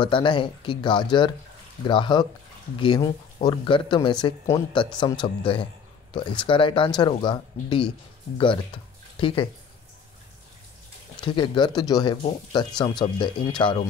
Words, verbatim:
बताना है कि गाजर, ग्राहक, गेहूं और गर्त में से कौन तत्सम शब्द है। तो इसका राइट आंसर होगा डी, गर्त। ठीक है ठीक है गर्त जो है वो तत्सम शब्द है इन चारों में।